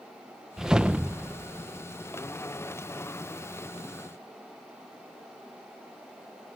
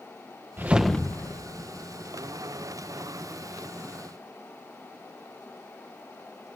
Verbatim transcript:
(no speech)